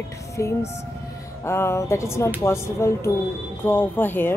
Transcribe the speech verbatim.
flames uh, that it's not possible to grow over here.